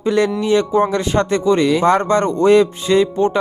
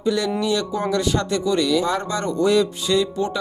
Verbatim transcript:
plane নিয়ে কংয়ের সাথে করে বারবার ওয়েব সেই পোর্টাল